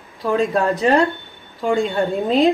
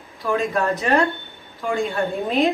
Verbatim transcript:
थोड़ी गाजर, थोड़ी हरी मिर्च,